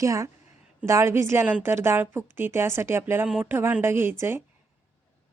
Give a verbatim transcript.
घ्या. डाळ भिजल्यानंतर डाळ फुगती, त्यासाठी आपल्याला मोठं भांडं घ्यायचं आहे.